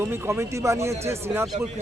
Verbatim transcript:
জমি কমিটি বানিয়েছে শ্রীনাথপুর